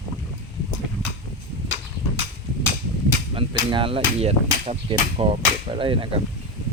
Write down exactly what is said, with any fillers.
มันเป็นงานละเอียดนะครับเก็บขอบเก็บอะไรนะครับ